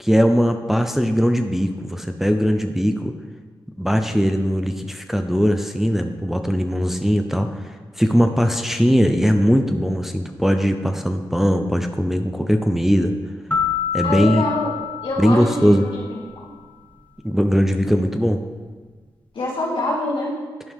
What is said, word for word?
que é uma pasta de grão de bico. Você pega o grão de bico, bate ele no liquidificador, assim, né? Bota um limãozinho e tal. Fica uma pastinha e é muito bom, assim. Tu pode passar no pão, pode comer com qualquer comida. É bem, bem gostoso. O grão de bico é muito bom. E é saudável, né?